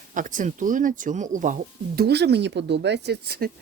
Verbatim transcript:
Акцентую на цьому увагу. Дуже мені подобається